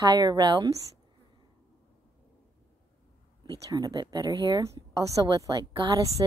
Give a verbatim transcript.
higher realms. Let me turn a bit better here. Also with like goddesses.